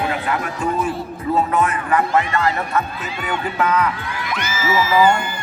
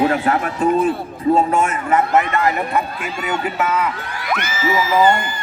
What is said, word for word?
ผู้รักษาประตูลวงน้อยรับไปได้แล้วทำเกมเร็วขึ้นมาลวงน้อย